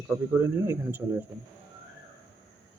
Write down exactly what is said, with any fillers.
Copy করে নিয়ে এখানে চলে আসবেন।